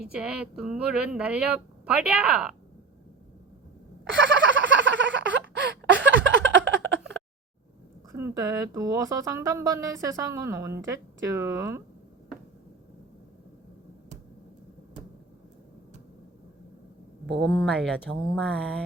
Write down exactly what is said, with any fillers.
이제 눈물은 날려버려! 근데 누워서 상담받는 세상은 언제쯤? 못 말려 정말.